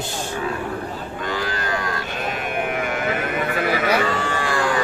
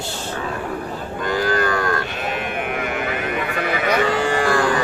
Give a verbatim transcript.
Buksan ito.